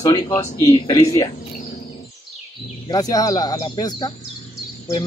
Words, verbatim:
Sónicos y feliz día. Gracias a la, a la pesca